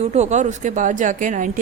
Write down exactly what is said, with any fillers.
होगा और उसके बाद जाके नाइन्टी